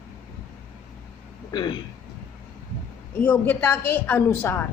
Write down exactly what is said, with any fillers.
योग्यता के अनुसार